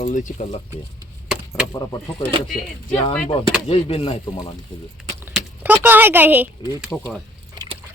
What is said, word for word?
लय चिकन लागते रप्पा रप्पा ठोकळ्यापेक्षा त्या अनुभव जय बिन नाही तुम्हाला ठोकळा आहे का हे ठोकळा आहे